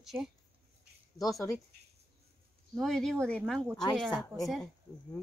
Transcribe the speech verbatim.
Che. Dos ahorita. No, yo digo de mango, che, a cocer. Uh-huh.